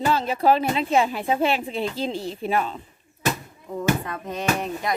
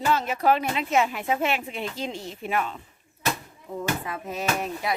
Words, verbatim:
น้องจะคล้องเนี่ยนักเที่ยวให้สาวแพงสิให้กินอีกพี่น้องโอ้สาวแพงเจ้า